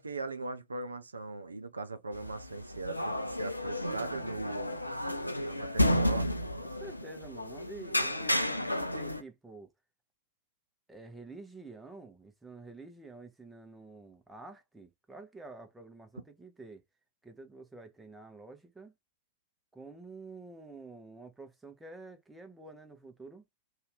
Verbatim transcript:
que a linguagem de programação, e no caso a programação em si, ela tem que ser aplicada no material. Com certeza, mano. Onde, onde tem, tipo, é, religião, ensinando religião, ensinando arte, claro que a, a programação tem que ter. Porque tanto você vai treinar a lógica, como uma profissão que é, que é boa, né, no futuro.